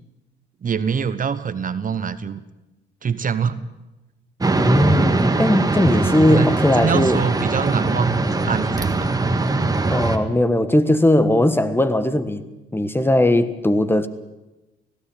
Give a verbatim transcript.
也没有到很难忘啦，就就这样咯。这样这样也是 真 OK 啦，真要说是比较难忘啊，你讲你讲。哦，没有没有，就就是我是想问哦，就是你你现在读的